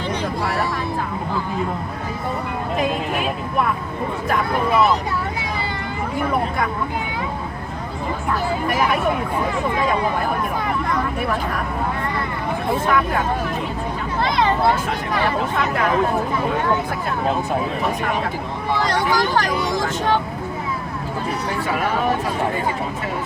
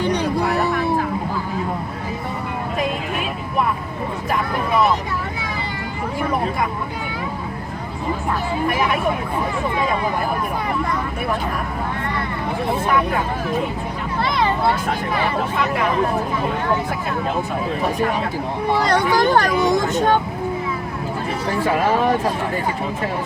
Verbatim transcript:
呢唔係啦，慳站地鐵，哇，好複雜嘅喎，要落㗎。係啊，喺個月台嗰度咧有個位可以落，你揾下，好差㗎。係啊，好差㗎，好好綠色嘅，好差㗎。我有真係好差。正常啦，七十你識講車。